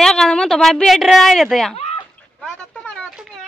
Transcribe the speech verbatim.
या का म्हणतो बाय बेड राहिले तर या